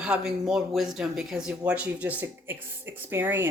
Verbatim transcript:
having more wisdom because of what you've just ex- experienced.